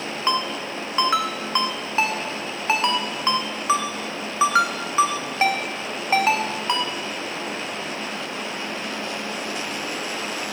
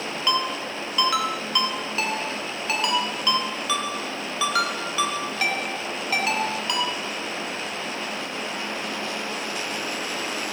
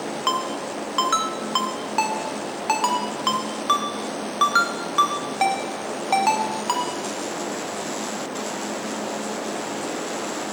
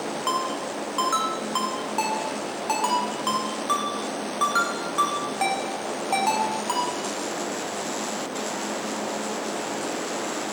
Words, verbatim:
(no speech)